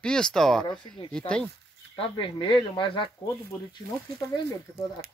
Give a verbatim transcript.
pista, ó. É o seguinte, e tá, tem... tá vermelho, mas a cor do buriti não fica vermelho, fica a